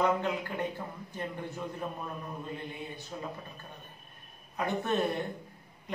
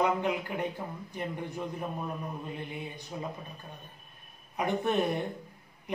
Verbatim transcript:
பலன்கள் கிடைக்கும் என்று ஜோதிட மூல நூல்களிலே சொல்லப்பட்டிருக்கிறது. அடுத்து